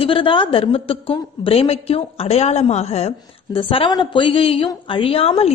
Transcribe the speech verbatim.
பதிவிரதா தர்மத்துக்கும் பிரேமைக்கும் அடையாளமாக இந்த சரவண பொய்கையையும் அழியாமல்